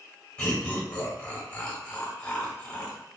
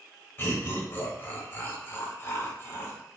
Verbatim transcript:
(no speech)